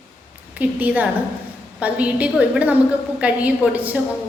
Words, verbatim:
കിട്ടിയതാണ്. അപ്പം അത് വീട്ടിൽ ഇവിടെ നമുക്ക് കഴുകി പൊടിച്ച്